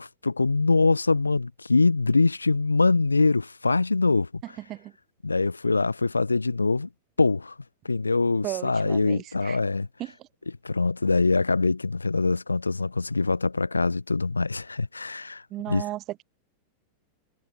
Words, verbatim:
ficou, nossa, mano, que drift maneiro, faz de novo. Daí eu fui lá, fui fazer de novo, pô, o pneu Foi a última saiu e vez. tal, é. E pronto, daí acabei que no final das contas não consegui voltar pra casa e tudo mais. Isso. Nossa,